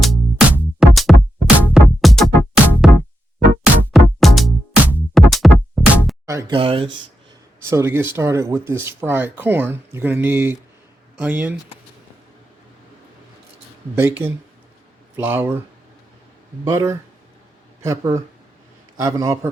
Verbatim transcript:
Alright guys, so to get started with this fried corn, you're going to need onion, bacon, flour, butter, pepper. I have an all-purpose